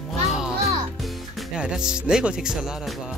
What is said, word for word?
Wow. Yeah, that's Lego takes a lot of uh,